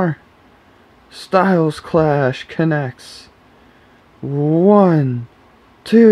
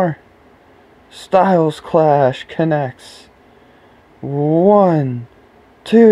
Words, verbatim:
Styles Clash connects. One, two.